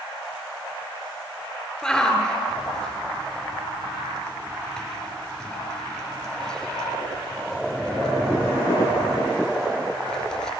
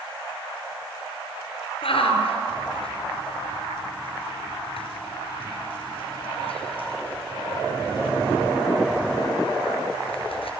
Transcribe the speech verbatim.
(no speech)